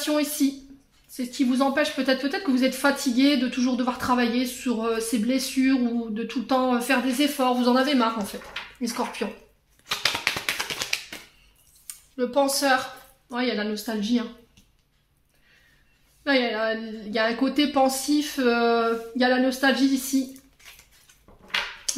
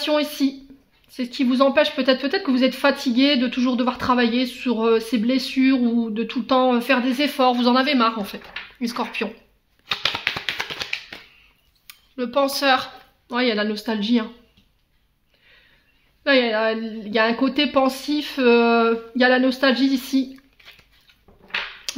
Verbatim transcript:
Ici, c'est ce qui vous empêche peut-être peut-être que vous êtes fatigué de toujours devoir travailler sur euh, ces blessures ou de tout le temps euh, faire des efforts. Vous en avez marre en fait, les scorpions. Le penseur, ouais, il y a la nostalgie. Hein. Là, il y a, il y a un côté pensif, euh, il y a la nostalgie ici.